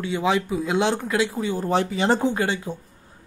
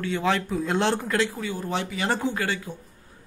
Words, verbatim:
வாய்ப்பு எல்லாருக்கும் கிடைக்கக்கூடிய ஒரு வாய்ப்பு எனக்கும் கிடைக்கும்.